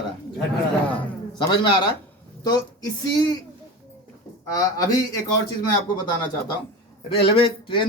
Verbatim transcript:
समझ में आ रहा? तो इसी आ, अभी एक और चीज मैं आपको बताना चाहता हूँ, रेलवे ट्रेन